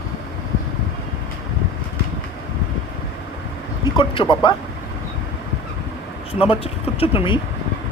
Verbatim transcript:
কি করছো বাবা? সোনা বাচ্চা কি করছো তুমি?